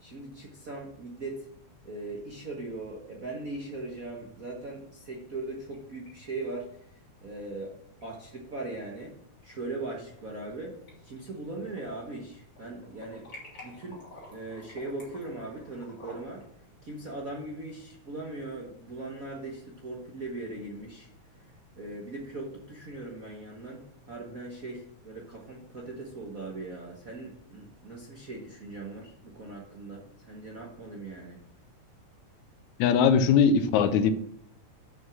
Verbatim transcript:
Şimdi çıksam millet e, iş arıyor, e, ben de iş arayacağım. Zaten sektörde çok büyük bir şey var, e, açlık var yani. Şöyle bir açlık var abi, kimse bulamıyor ya abi iş. Ben yani bütün e, şeye bakıyorum abi, tanıdıklarıma. Kimse adam gibi iş bulamıyor. Bulanlar da işte torpille bir yere girmiş. E, bir de pilotluk düşünüyorum ben yandan. Harbiden şey, böyle kafam patates oldu abi ya. Sen nasıl bir şey düşüncen var bu konu hakkında? Sence ne yapmalıyım yani? Yani abi şunu ifade edeyim.